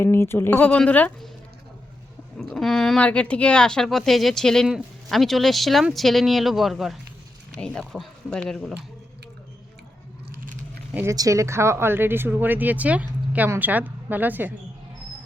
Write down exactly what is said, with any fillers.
নিয়ে চলে এসেছি। বন্ধুরা, মার্কেট থেকে আসার পথে যে ছেলে আমি চলে এসেছিলাম, ছেলে নিয়ে এলো বার্গার। এই দেখো বার্গারগুলো, এই যে ছেলে খাওয়া অলরেডি শুরু করে দিয়েছে। কেমন স্বাদ? ভালো আছে?